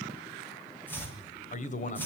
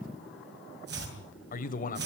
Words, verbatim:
Are you the one I'm